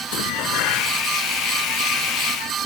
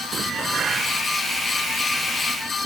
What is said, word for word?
(no speech)